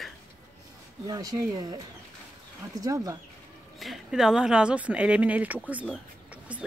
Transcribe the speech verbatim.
Ya şey Hatice abla. Bir de Allah razı olsun. Elemin eli çok hızlı. Çok hızlı